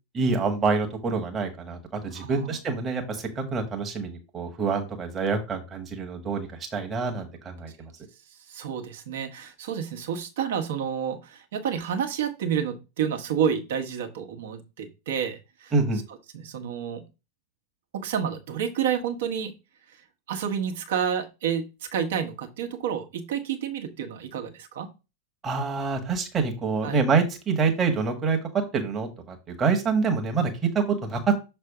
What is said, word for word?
いい塩梅のところがないかなとか、あと自分としてもね、やっぱせっかくの楽しみにこう不安とか罪悪感感じるのをどうにかしたいななんて考えてます。そうですね。そうですね。そしたら、その、やっぱり話し合ってみるのっていうのはすごい大事だと思ってて、うんうん。そうですね、その、奥様がどれくらいほんとに遊びに使え使いたいのかっていうところを一回聞いてみるっていうのはいかがですか？ああ、確かにこうね、はい。毎月だいたいどのくらいかかってるのとかっていう概算でもね、まだ聞いたことなかっ